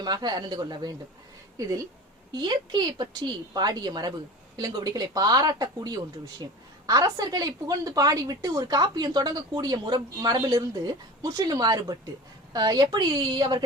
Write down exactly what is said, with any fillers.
அறிந்து கொள்ள வேண்டும். இதில் இயற்கையை பற்றி பாடிய மரபு இளங்கோவடிகளை பாராட்டக்கூடிய ஒன்று விஷயம். அரசர்களை புகழ்ந்து பாடிவிட்டு ஒரு காப்பியம் தொடங்கக்கூடிய மரபிலிருந்து முற்றிலும் மாறுபட்டு எப்படி அவர்கள்